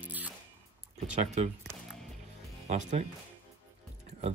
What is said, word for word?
protective plastic.